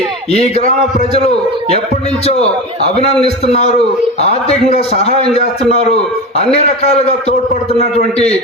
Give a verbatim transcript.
ఈ గ్రామ ప్రజలు ఎప్పటి నుంచో అభినందిస్తున్నారు, ఆర్థికంగా సహాయం చేస్తున్నారు, అన్ని రకాలుగా తోడ్పడుతున్నటువంటి